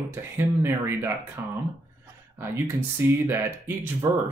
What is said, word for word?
to hymnary dot com. Uh, you can see that each verse